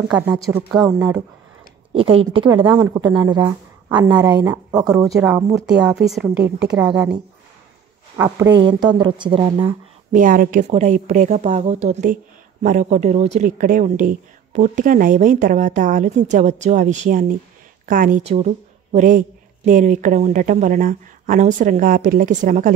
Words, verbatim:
కన్నా చురుగ్గా ఉన్నాడు. ఇక ఇంటికి వెళదాం అనుకుంటున్నాను రా అన్నారాయన ఒకరోజు రామ్మూర్తి ఆఫీసు నుండి ఇంటికి రాగానే. అప్పుడే ఏం తొందర వచ్చిందిరా అన్న, మీ ఆరోగ్యం కూడా ఇప్పుడేగా బాగవుతోంది. మరో కొన్ని రోజులు ఇక్కడే ఉండి పూర్తిగా నయమైన తర్వాత ఆలోచించవచ్చు ఆ విషయాన్ని. కానీ చూడు ఒరే, నేను ఇక్కడ ఉండటం వలన అనవసరంగా ఆ పిల్లకి శ్రమ కలిగి